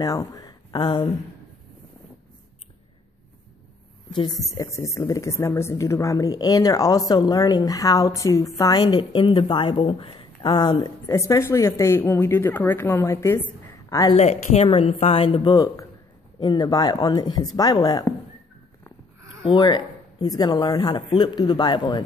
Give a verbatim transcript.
Now, um, Genesis, Exodus, Leviticus, Numbers, and Deuteronomy. And they're also learning how to find it in the Bible. Um, especially if they, when we do the curriculum like this, I let Cameron find the book in the Bible, on his Bible app. Or he's going to learn how to flip through the Bible and